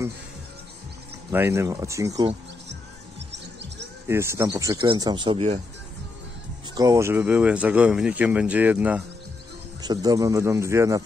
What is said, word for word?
na innym odcinku. I jeszcze tam poprzekręcam sobie w koło, żeby były. Za gołym wnikiem będzie jedna, przed domem będą dwie, na